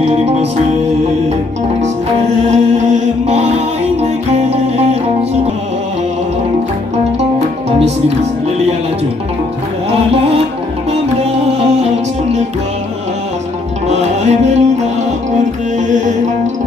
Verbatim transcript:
I will not